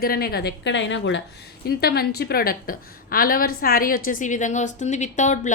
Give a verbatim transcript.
దగ్గరనే కాదు ఎక్కడైనా కూడా ఇంత మంచి ప్రోడక్ట్. ఆల్ ఓవర్ శారీ వచ్చేసి ఈ విధంగా వస్తుంది వితౌట్